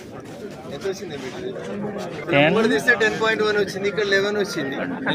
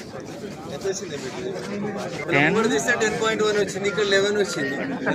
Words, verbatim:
ఎంత వచ్చింది? Ten point one వచ్చింది, ఇక్కడ లెవెన్ వచ్చింది.